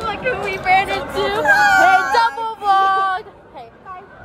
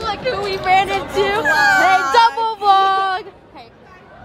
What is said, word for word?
Look who we ran into. Hey, double vlog.